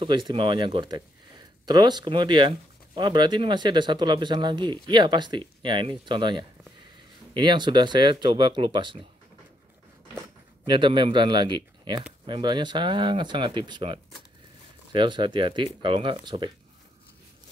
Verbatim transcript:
Itu keistimewaannya Gore-Tex. Terus kemudian, wah berarti ini masih ada satu lapisan lagi. Iya pasti. Ya ini contohnya. Ini yang sudah saya coba kelupas nih. Ini ada membran lagi ya. Membrannya sangat-sangat tipis banget. Saya harus hati-hati kalau nggak sobek.